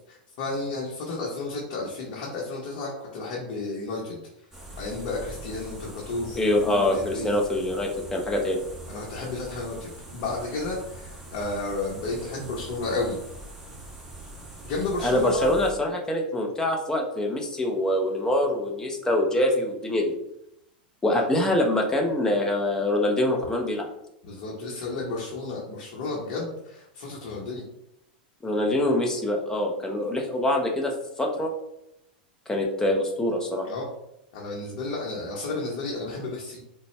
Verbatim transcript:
فيعني في فترة ألفين وستة ألفين لحد ألفين وتسعة كنت بحب يونايتد، أيام بقى كريستيانو وبركاتوف ايوه اه والناس دي. كريستيانو في اليونايتد كان حاجه تاني. أنا كنت بحب ساعتها يونايتد. بعد كده آه بقيت بحب برشلونة قوي. جنب انا برشلونة برشلونه الصراحه كانت ممتعه في وقت ميسي و- ونيمار وانيستا وجافي والدنيا دي، وقبلها لما كان آه، رونالدينيو كمان بيلعب. بالظبط لسه بقول لك برشلونة برشلونة بجد فترة رونالدينيو. رونالدينيو وميسي بقى اه كانوا لحقوا بعض كده في فتره، كانت آه، اسطوره الصراحه. اه انا بالنسبة لي لا، انا اصلا بالنسبة لي انا بحب ميسي